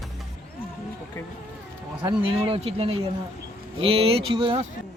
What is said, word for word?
ఒకసారి నేను కూడా వచ్చి ఇట్లనే ఏ చూపే